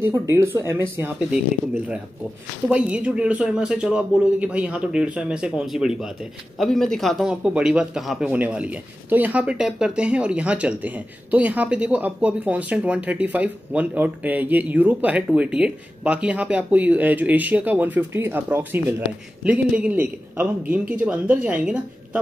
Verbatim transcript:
देखो डेढ़ सौ एम एस यहाँ पे देखने को मिल रहा है आपको। तो भाई ये जो डेढ़ सौ एम एस है, चलो आप बोलोगे कि भाई यहाँ तो डेढ़ सौ एम एस है, कौन सी बड़ी बात है। अभी मैं दिखाता हूँ आपको बड़ी बात कहाँ पे होने वाली है। तो यहाँ पे टैप करते हैं और यहाँ चलते हैं। तो यहाँ पे देखो आपको अभी constant one thirty five one और ये यूरोप का है टू एटी एट, बाकी यहाँ पे आपको जो एशिया का वन फिफ्टी अप्रॉक्स ही मिल रहा है। लेकिन लेकिन लेकिन अब हम गेम के जब अंदर जाएंगे ना, तब